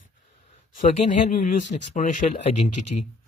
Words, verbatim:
So again here we will use an exponential identity.